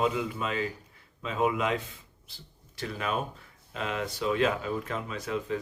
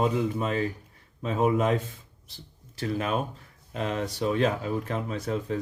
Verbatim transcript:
modeled my my whole life till now. Uh, so yeah, I would count myself as